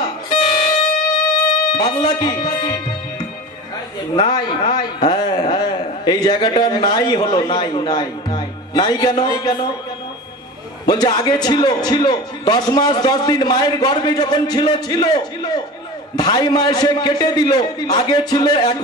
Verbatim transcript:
বাংলা কি নাই? হ্যাঁ, এই জায়গাটা নাই হলো নাই নাই নাই কেন কেন বলছে আগে ছিল ছিল দশ মাস দশ দিন মায়ের গর্ভে যখন ছিল ছিল ধাই মা এসে কেটে দিল। আগে ছিল